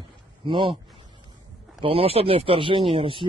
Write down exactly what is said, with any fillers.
Но полномасштабное вторжение России